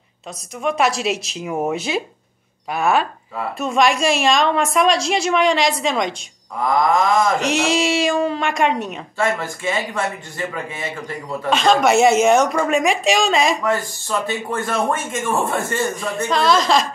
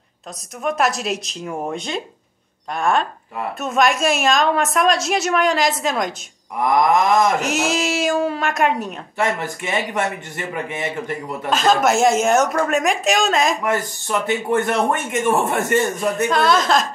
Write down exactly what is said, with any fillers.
Então, se tu votar direitinho hoje, tá? tá? Tu vai ganhar uma saladinha de maionese de noite. Ah, já E tá. uma carninha. Tá, mas quem é que vai me dizer pra quem é que eu tenho que votar? Ah, mas aí é, o problema é teu, né? Mas só tem coisa ruim, o que, que eu vou fazer? Só tem coisa... Ah.